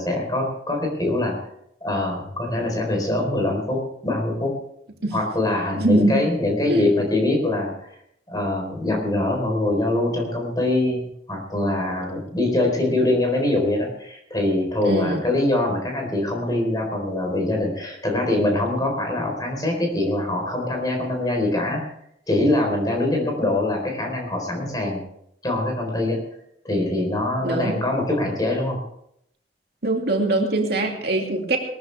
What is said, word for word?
sẽ có có cái kiểu là, ờ, có thể là sẽ về sớm mười lăm phút, ba mươi phút, hoặc là những cái những cái dịp mà chị biết là, ờ, gặp gỡ mọi người giao lưu trong công ty, hoặc là đi chơi team building, em lấy ví dụ vậy đó, thì thường là Ừm. cái lý do mà các anh chị không đi đa phần là vì gia đình. Thực ra thì mình hông có phải là phán xét cái chuyện là họ không tham gia, không tham gia gì cả, chỉ là mình đang đứng trên góc độ là cái khả năng họ sẵn sàng cho cái công ty á, thì thì nó nó đang Đúng. có một chút hạn chế, đúng hông? Đúng, đúng, đúng, chính xác. Ý, ừm, cách